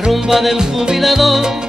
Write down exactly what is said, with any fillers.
rumba del jubilador.